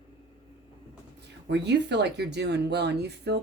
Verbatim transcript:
where you feel like you're doing well and you feel